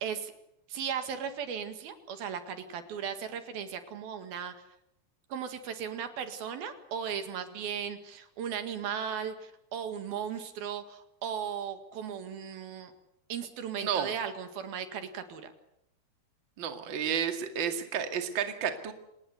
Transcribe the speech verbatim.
es, sí hace referencia, o sea, la caricatura hace referencia como a una, como si fuese una persona, o es más bien un animal, o un monstruo, o como un instrumento de No, algo en forma de caricatura. no, es, es, ca- es caricatura